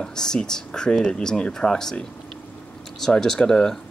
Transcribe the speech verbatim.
seat created using your proxy. So I just got to